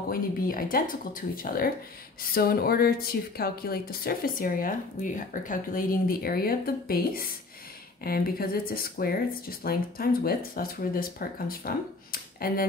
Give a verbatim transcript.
going to be identical to each other. So in order to calculate the surface area, we are calculating the area of the base. And because it's a square, it's just length times width. So that's where this part comes from. And then